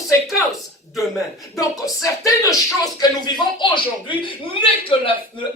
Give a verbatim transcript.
conséquences d'eux-mêmes. Donc, certaines choses que nous vivons aujourd'hui n'est que la,